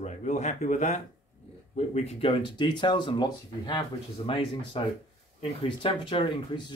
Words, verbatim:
Right, we're all happy with that? Yeah. We, we can go into details, and lots of you have, which is amazing. So increased temperature increases